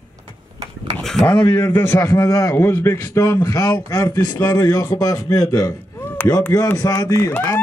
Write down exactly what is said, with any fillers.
Mana bu yerda sahnada O'zbekiston xalq artistlari Yoqub Ahmedov, Yodgor Sa'diy